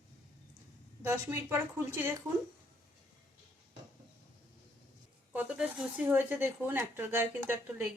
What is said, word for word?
দশ মিনিট পরে খুলছি, দেখুন কতটা জুসি হয়েছে। দেখুন একটার গায়ে কিন্তু একটা লেগে